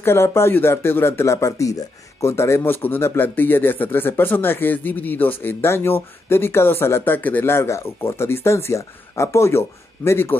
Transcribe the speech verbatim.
escalar para ayudarte durante la partida. Contaremos con una plantilla de hasta trece personajes divididos en daño, dedicados al ataque de larga o corta distancia, apoyo, médicos